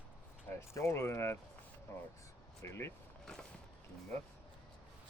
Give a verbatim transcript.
hästi oluline, et oleks prillid, kindad,